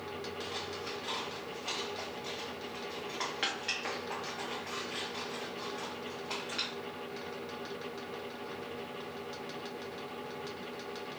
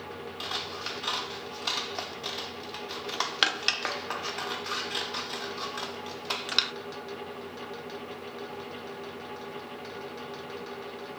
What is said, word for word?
(no speech)